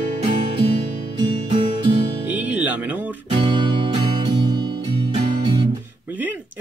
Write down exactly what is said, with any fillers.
y la menor. Muy bien.